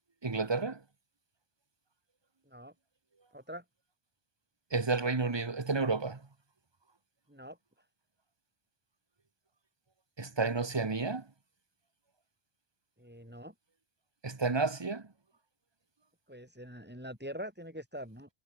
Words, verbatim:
¿Inglaterra? No. ¿Otra? Es del Reino Unido. Está en Europa. No. ¿Está en Oceanía? Eh, no. ¿Está en Asia? Pues en, en la Tierra tiene que estar, ¿no?